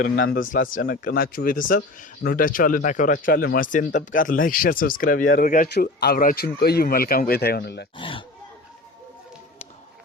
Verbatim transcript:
እናንተ ስላስጨነቅናችሁ ቤተሰብ እንወዳችኋለን እናከብራችኋለን ማስቴን እንጠብቃት ላይክ ሼር ሰብስክራይብ ያደርጋችሁ አብራችሁን ቆዩ መልካም ቆይታ ይሆንላችሁ